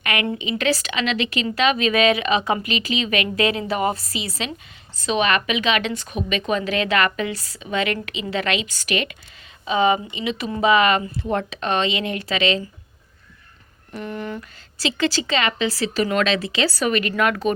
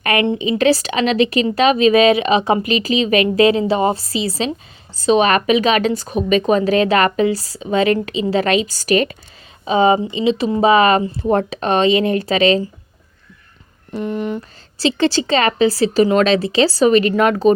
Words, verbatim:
And interest ಅನ್ನೋದಕ್ಕಿಂತ V wear completely went there in the of season. So apple ಗಾರ್ಡನ್ಸ್ಗೆ ಹೋಗಬೇಕು ಅಂದರೆ the apples ವರೆಂಟ್ in the ripe state. ಇನ್ನು ತುಂಬ what ಏನು ಹೇಳ್ತಾರೆ ಚಿಕ್ಕ ಚಿಕ್ಕ ಆ್ಯಪಲ್ಸ್ ಇತ್ತು ನೋಡೋದಕ್ಕೆ. So we did not go